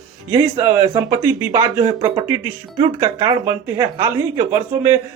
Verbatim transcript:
यही संपत्ति विवाद जो है प्रॉपर्टी डिस्प्यूट का कारण बनती है। हाल ही के वर्षों में